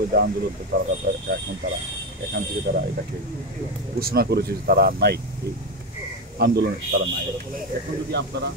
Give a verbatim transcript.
আন্দোলন তো তারা এখন তারা এখান থেকে তারা এটাকে ঘোষণা করেছে যে তারা নাই, এই আন্দোলনে তারা নাই। এখন যদি আপনারা